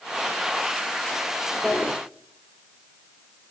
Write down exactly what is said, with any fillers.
(no speech)